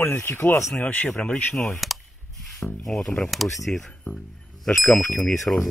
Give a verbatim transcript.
Довольно-таки классный вообще, прям речной. Вот он прям хрустит. Даже камушки он есть розовые.